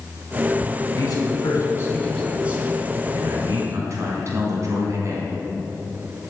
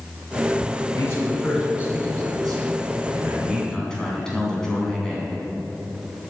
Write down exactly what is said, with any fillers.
These are the perfect squeeze tests, and I need not try to tell the dry A.